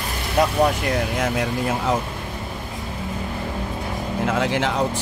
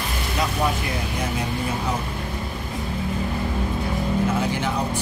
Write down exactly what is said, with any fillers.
Back washer. Yan, meron din yung out. May nakalagay na out